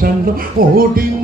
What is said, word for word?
ഓടി